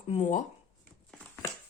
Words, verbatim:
moi.